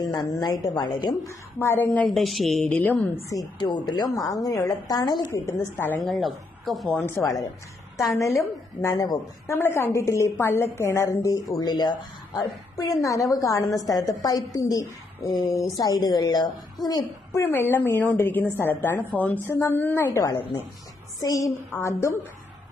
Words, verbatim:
നന്നായിട്ട് വളരും. മരങ്ങളുടെ ഷേഡിലും സിറ്റൗട്ടിലും അങ്ങനെയുള്ള തണൽ കിട്ടുന്ന സ്ഥലങ്ങളിലൊക്കെ ഫോൺസ് വളരും. തണലും നനവും നമ്മൾ കണ്ടിട്ടില്ലേ, പല കിണറിൻ്റെ ഉള്ളിൽ എപ്പോഴും നനവ് കാണുന്ന സ്ഥലത്ത്, പൈപ്പിൻ്റെ സൈഡുകളിൽ അങ്ങനെ എപ്പോഴും വെള്ളം വീണുകൊണ്ടിരിക്കുന്ന സ്ഥലത്താണ് ഫോൺസ് നന്നായിട്ട് വളരുന്നത്. സെയിം അതും